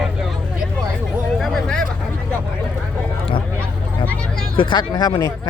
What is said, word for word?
ครับครับคือคักนะครับวันนี้